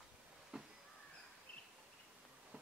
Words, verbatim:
(no speech)